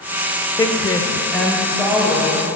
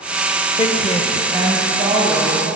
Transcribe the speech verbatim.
Citrus and sorrow